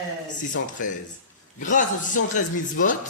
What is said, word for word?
six cent treize. Grâce aux six cent treize mitzvot,